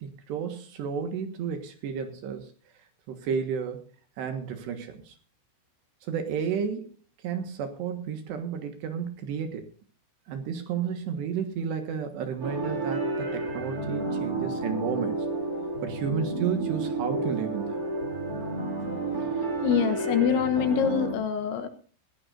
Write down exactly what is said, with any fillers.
It grows slowly through experiences, through failure, and reflections. So the A I can support wisdom, but it cannot create it. And this conversation really feel like a, a reminder that the technology changes environments, but humans still choose how to live in them. Yes, environmental uh,